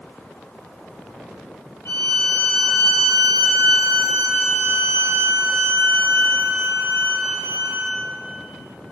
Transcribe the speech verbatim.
(no speech)